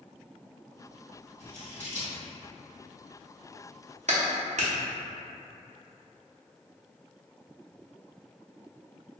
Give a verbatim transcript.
(no speech)